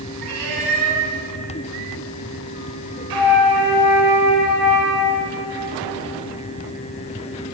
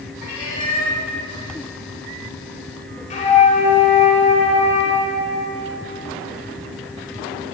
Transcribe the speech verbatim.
(no speech)